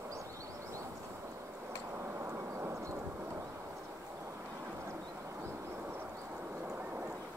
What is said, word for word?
(no speech)